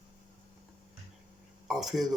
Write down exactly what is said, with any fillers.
Á feður